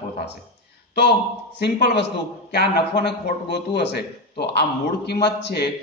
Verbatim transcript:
થશે। તો સિમ્પલ વસ્તુ કે આ નફો અને ખોટ ગોતવું હશે તો આ મૂળ કિંમત છે